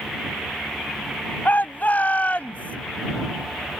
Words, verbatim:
Advance!